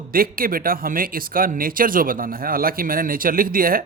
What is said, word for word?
देख के बेटा हमें इसका नेचर जो बताना है, हालांकि मैंने नेचर लिख दिया है